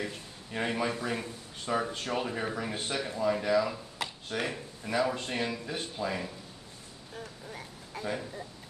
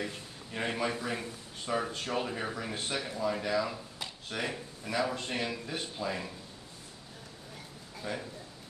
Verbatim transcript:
You know, you might bring, start at the shoulder here, bring the second line down, see? And now we're seeing this plane, okay?